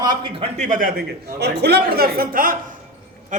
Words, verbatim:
आपकी घंटी बजा देंगे। और खुला प्रदर्शन था।